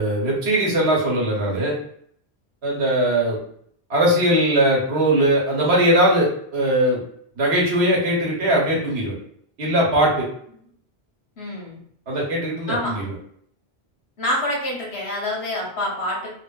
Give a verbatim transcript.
Web series எல்லாம் சொல்லல நானு. அந்த அரசியல் ட்ரோல் அந்த மாரி ஏதாவது அ நகைச்சுவையா கேட்டுக்கிட்டே அப்படியே தூங்கிருவேன். இல்ல பாட்டு. ம். அத கேட்டுக்கிட்டு நான் ஆமா. தூங்கிருவேன். நான் கூட கேட்டுருக்கேன். அதாவது அப்பா பாட்டு